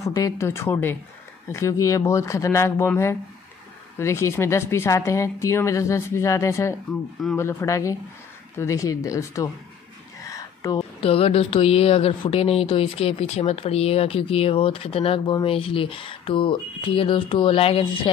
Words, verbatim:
फुटे तो छोड़े, क्योंकि ये बहुत खतरनाक बम है। तो देखिए इसमें दस पीस आते हैं, तीनों में दस दस पीस आते हैं सर, मतलब फटाके। तो देखिए दोस्तों, तो तो अगर दोस्तों ये अगर फुटे नहीं तो इसके पीछे मत पड़िएगा, क्योंकि ये बहुत खतरनाक बम है इसलिए। तो ठीक है दोस्तों, लाइक एंड सब्सक्राइब